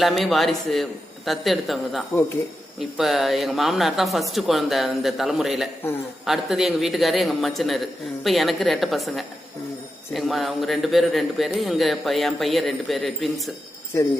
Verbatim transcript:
எல்லாமே வாரிசு தத்தெடுத்தவங்க தான். ஓகே. இப்ப எங்க மாமனார் தான் ஃபர்ஸ்ட் குழந்தை இந்த தலைமுறையில. அடுத்தது எங்க வீட்டுக்காரு, எங்க மச்சனர். இப்ப எனக்கு ரெட்ட பசங்க. எங்க அவங்க ரெண்டு பேரும் ரெண்டு பேரு, எங்க என் பையன் ரெண்டு பேரு ட்வின்ஸ். சரி.